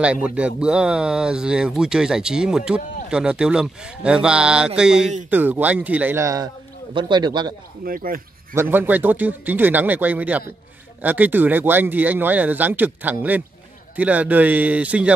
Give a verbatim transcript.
Lại một bữa vui chơi giải trí một chút cho nó Tiếu Lâm. Và cây tử của anh thì lại là vẫn quay được bác ạ. Quay. Vẫn vẫn quay tốt chứ. Chính trời nắng này quay mới đẹp ấy. À, cây tử này của anh thì anh nói là dáng trực thẳng lên. Thì là đời sinh ra